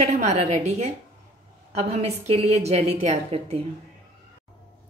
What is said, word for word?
हमारा रेडी है। अब हम इसके लिए जेली तैयार करते हैं।